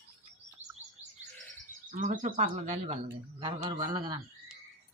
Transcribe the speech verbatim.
আমার কাছে পাতলা ডালি ভালো লাগে, গাঢ় গাঢ় ভালো লাগে না।